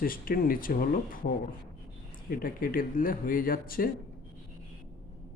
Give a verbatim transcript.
sixteen নিচে হলো four, এটা কেটে দিলে হয়ে যাচ্ছে